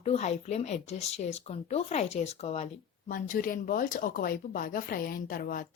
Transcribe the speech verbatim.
To high flame adjust చేసుకుంటూ fry చేసుకోవాలి. Manchurian balls ఒకవైపు బాగా ఫ్రై అయిన తర్వాత